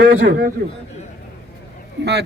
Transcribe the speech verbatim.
రోజు మా